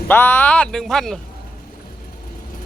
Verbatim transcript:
บาทหนึ่งพัน